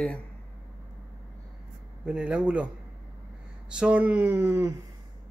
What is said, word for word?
¿Ven el ángulo? Son